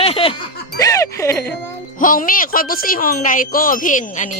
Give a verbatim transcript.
ห้องแม่คอยบุซี่ห้องใดก็เพ่งอันนี้